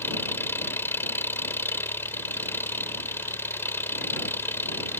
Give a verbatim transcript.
(no speech)